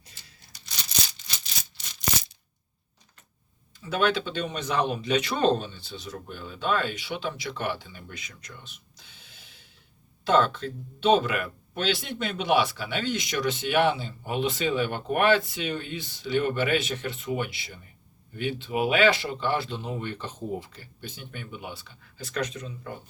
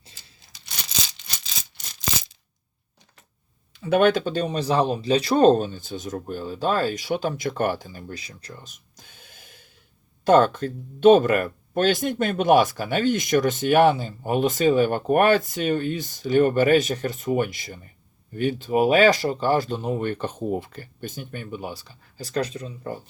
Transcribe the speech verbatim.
Давайте подивимось загалом, для чого вони це зробили, да? І що там чекати найближчим часом. Так, добре. Поясніть мені, будь ласка, навіщо росіяни оголосили евакуацію із лівобережжя Херсонщини? Від Олешок аж до Нової Каховки. Поясніть мені, будь ласка. Хай скажуть рівну правду.